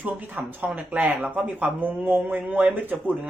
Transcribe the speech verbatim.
ช่วงที่ทำช่องแรกๆแล้วก็มีความงงงงงวยๆไม่จะพูดยังไง